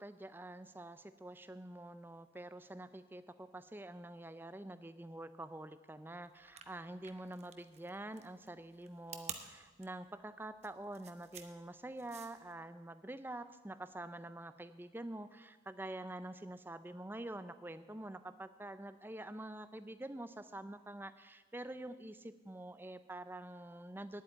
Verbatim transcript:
diyaan sa sitwasyon mo 'no, pero sa nakikita ko kasi ang nangyayari nagiging workaholic ka na. Ah, hindi mo na mabigyan ang sarili mo ng pagkakataon na maging masaya, ah, mag-relax na kasama ng mga kaibigan mo. Kagaya nga ng sinasabi mo ngayon, nakuwento mo na kapagka nag-aya ang mga kaibigan mo sasama ka nga, pero yung isip mo, eh, parang nandun